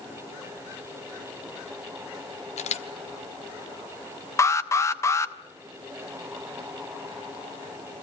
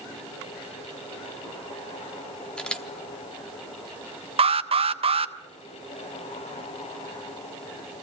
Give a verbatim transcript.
(no speech)